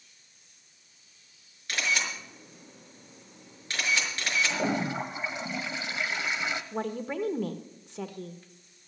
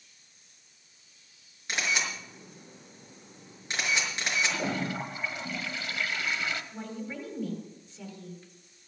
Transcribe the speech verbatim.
"What are you bringing me?" said he.